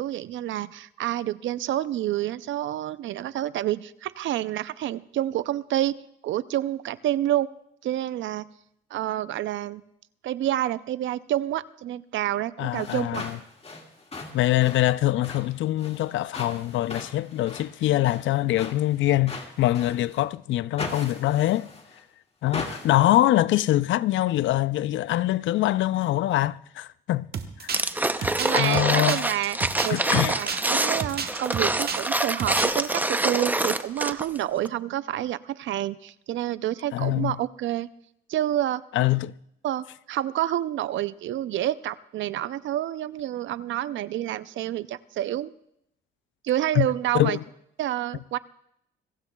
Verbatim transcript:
dạng như là ai được doanh số nhiều, doanh số này đó các thứ. Tại vì khách hàng là khách hàng chung của công ty, của chung cả team luôn, cho nên là ờ, gọi là ca pê i là ca pê i chung á, cho nên cào ra cũng À, cào chung mà. à. Vậy là, vậy là thưởng là thưởng chung cho cả phòng, rồi là sếp rồi sếp chia lại cho đều cho nhân viên, mọi người đều có trách nhiệm trong công việc đó hết. Đó, đó là cái sự khác nhau giữa giữa giữa ăn lương cứng và ăn lương hoa hậu đó bạn. Nhưng mà nói chung là được cái là cái ờ, công việc nó cũng phù hợp với tính cách của tôi, thì cũng ờ, hướng nội, không có phải gặp khách hàng, cho nên là tôi thấy cũng À, ờ, ok. Chứ ờ, à, t- ờ, không có hướng nội kiểu dễ cọc này nọ cái thứ giống như ông nói, mà đi làm sale thì chắc xỉu. Chưa thấy lương đâu mà đúng. ờ, quanh